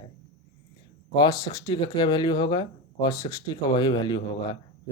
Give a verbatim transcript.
cos sixty का क्या value होगा, कॉस सिक्सटी का वही वैल्यू होगा